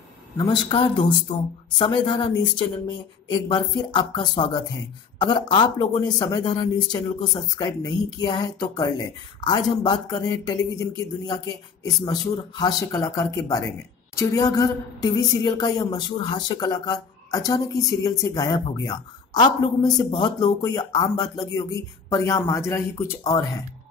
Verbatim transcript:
नमस्कार दोस्तों, समय धारा न्यूज चैनल में एक बार फिर आपका स्वागत है। अगर आप लोगों ने समय धारा न्यूज चैनल को सब्सक्राइब नहीं किया है तो कर लें। आज हम बात कर रहे हैं टेलीविजन की दुनिया के इस मशहूर हास्य कलाकार के बारे में। चिड़ियाघर टीवी सीरियल का यह मशहूर हास्य कलाकार अचानक ही सीरियल से गायब हो गया। आप लोगों में से बहुत लोगों को यह आम बात लगी होगी, पर यहाँ माजरा ही कुछ और है।